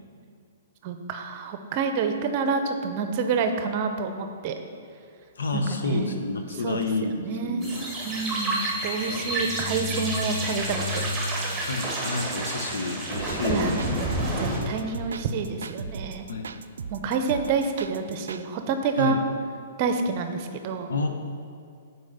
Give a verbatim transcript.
そうか、北海道行くならちょっと夏ぐらいかなと思って。なんああ、かね、そうですね。夏そうですよがいいですね。ね。うん。ちょっと美味しい海鮮を食べたくて。はい。なんかお寿司美味しいいや、ですよね。絶対に美味しいですよね。はい。もう海鮮大好きで私、ホタテがはい。大好きなんですけど、あ、